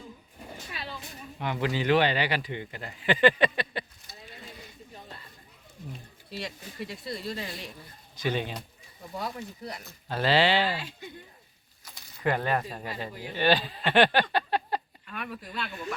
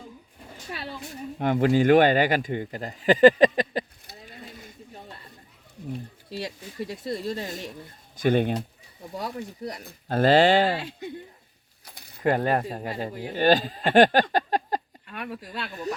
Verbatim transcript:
ค่าลงมาบุญนี้รวยได้กันถือก็ได้อะไรไม่ให้สิบสองล้านคืออยากคือจะซื้ออยู่ในเล็กซื้อเล็กไงก็บอกมันสิเขื่อนอันแล้วเขื่อนแล้วสักกะเดียวเอามันมาถือว่าก็บอก